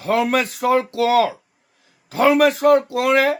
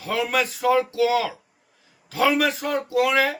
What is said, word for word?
ধর্মেশ্বর কোঁৱৰ ধৰ্মেশ্বর কোঁৱৰে